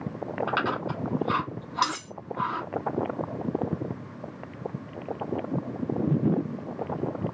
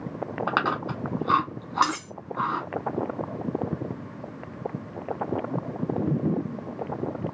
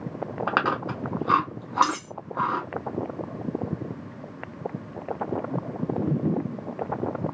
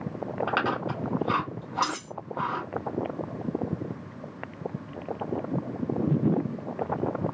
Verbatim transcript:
(no speech)